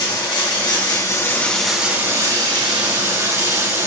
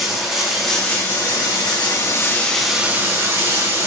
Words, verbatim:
(no speech)